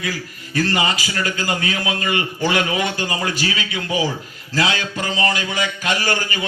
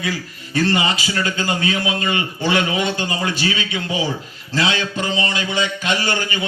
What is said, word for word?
ഇന്ന് ആക്ഷൻ എടുക്കുന്ന നിയമങ്ങൾ ഉള്ള ലോകത്ത് നമ്മൾ ജീവിക്കുമ്പോൾ ന്യായപ്രമാണം ഇവിടെ കല്ലെറിഞ്ഞു